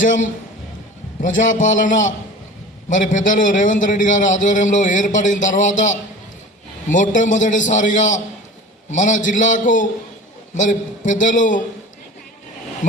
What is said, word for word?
ప్రజాపాలన మరి పెద్దలు రేవంత్ రెడ్డి గారి ఆధ్వర్యంలో ఏర్పడిన తర్వాత మొట్టమొదటిసారిగా మన జిల్లాకు మరి పెద్దలు